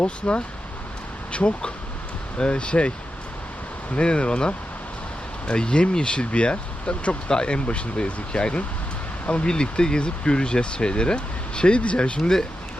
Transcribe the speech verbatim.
Bosna çok e, şey ne denir ona? E, yemyeşil bir yer. Tabii çok daha en başındayız hikayenin. Ama birlikte gezip göreceğiz şeyleri. Şey diyeceğim şimdi,